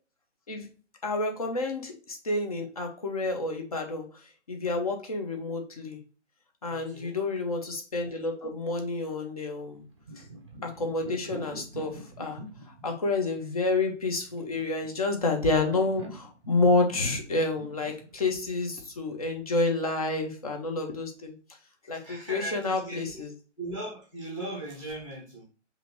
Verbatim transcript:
If I recommend staying in Akure or Ibadan if you are working remotely and you Okay. don't really want to spend a lot of money on um, accommodation and stuff. Ah, Akure is a very peaceful area. It's just that there are no much um like places to enjoy life and all of those things, like recreational you, places. you love you love enjoyment too.